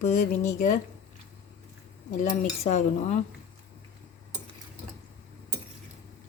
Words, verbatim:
உப்பு வினிகர் எல்லாம் மிக்ஸ் ஆகணும்.